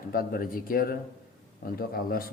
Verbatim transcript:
tempat berzikir untuk Allah